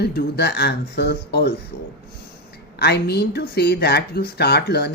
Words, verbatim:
do the answers also. I mean to say that you start learning